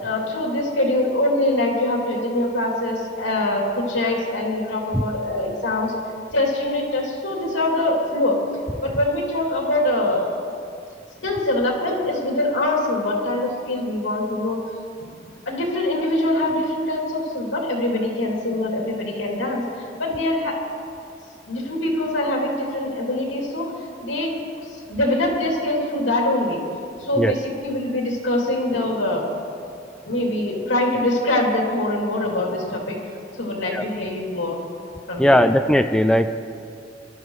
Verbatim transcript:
Uh, through this schedule only, like you have to attend your classes, uh, projects, and you know for uh, exams, test, unit tests. So these are the flow. But when we talk about uh, skills development, is within ourselves. What kind of skill we want to know? A different individual have different kinds of skills. Not everybody can sing, not everybody can dance, but they are different people are having different abilities. So they develop their skills through that only. So yes. Basically, we'll be discussing the. Uh, Maybe trying to describe that more and more about this topic, so would like to hear you more. From yeah, you. Definitely. Like